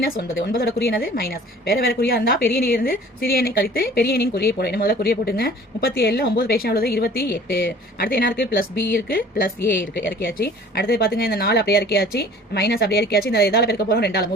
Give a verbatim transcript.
Minus ஒன்பது ஒன்பதோட குறி என்னது மைனஸ். வேற வேற குறியா இருந்தா பெரிய எண்ணில் இருந்து சிறிய எண்ணை கழித்து பெரிய எண்ணின் குறியை போட முதல்ல குறியை போட்டுங்க. முப்பத்தி ஏழுல ஒன்பது பேஷன் உள்ளது இருபத்தி எட்டு. அடுத்து என்ன இருக்கு பிளஸ் பி இருக்கு பிளஸ் ஏ இருக்கு இறக்கியாச்சு. அடுத்து பாத்துங்க இந்த நாலு அப்படியே இறக்கியாச்சு மைனஸ் அப்படியே இறக்கியாச்சு. இந்த இதால பெருக்க போறோம் ரெண்டால